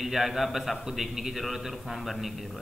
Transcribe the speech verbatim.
मिल जाएगा, बस आपको देखने की ज़रूरत है और फॉर्म भरने की ज़रूरत है।